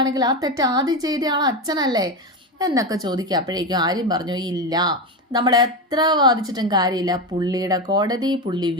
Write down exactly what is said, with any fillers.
ആണെങ്കിൽ ആ തെറ്റ് ആദ്യം ചെയ്ത ആൾ അച്ഛനല്ലേ എന്നൊക്കെ ചോദിക്കുക. അപ്പോഴേക്കും ആര്യം പറഞ്ഞു, ഇല്ല, നമ്മൾ എത്ര വാദിച്ചിട്ടും കാര്യമില്ല, പുള്ളിയുടെ കോടതി പുള്ളി